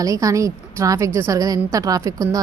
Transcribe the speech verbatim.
కానీ ట్రాఫిక్ చూసారు కదా, ఎంత ట్రాఫిక్ ఉందో.